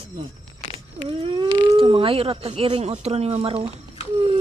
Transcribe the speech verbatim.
Ito mga irot tag iring utro ni Mama Ro.